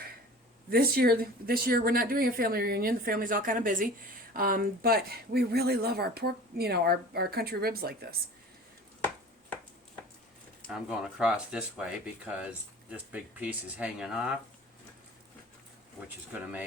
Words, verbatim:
This year, this year we're not doing a family reunion. The family's all kind of busy, um, but we really love our pork, you know, our, our country ribs like this. I'm going across this way because this big piece is hanging off, which is going to make